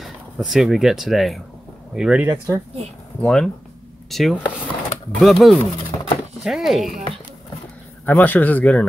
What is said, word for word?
Let's see what we get today. Are you ready, Dexter? Yeah. One, two, ba-boom! Hey! I'm not sure if this is good or not.